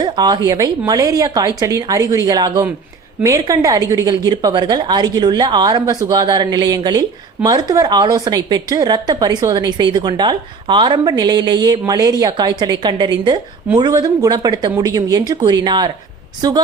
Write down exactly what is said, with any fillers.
ஆகியவை மலேரியா காய்ச்சலின் அறிகுறிகளாகும். மேற்கண்ட அறிகுறிகள் இருப்பவர்கள் அருகிலுள்ள ஆரம்ப சுகாதார நிலையங்களில் மருத்துவர் ஆலோசனை பெற்று இரத்த பரிசோதனை செய்து கொண்டால் ஆரம்ப நிலையிலேயே மலேரியா காய்ச்சலை கண்டறிந்து முழுவதும் குணப்படுத்த முடியும் என்று கூறினார். சுகா